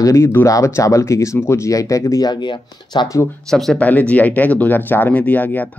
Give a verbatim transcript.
सागरी दुराब चावल की किस्म को जीआई टैग दिया गया। साथियों सबसे पहले जीआई टैग दो हज़ार चार में दिया गया था।